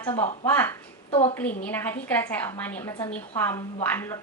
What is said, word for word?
จะบอกว่าตัวกลิ่นนี้นะคะที่กระจายออกมาเนี่ยมันจะมีความหวานรส